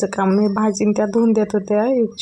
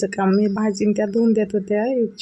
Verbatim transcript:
काम मी भाजी त्या धुवून देत होत्या.